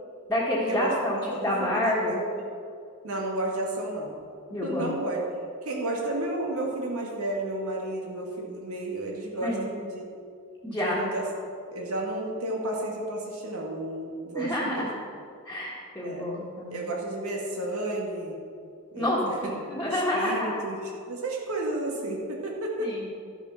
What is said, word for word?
Daquele de ação, tipo da Marvel? Não, não gosto de ação, não. Eu não gosto. Quem gosta é meu, meu filho mais velho, meu marido, meu filho do meio, eles gostam de, de, de ação. Eu já não tenho paciência para assistir, não. não vou assistir. eu, é, eu gosto de ver sangue, não. espíritos, essas coisas assim. Sim.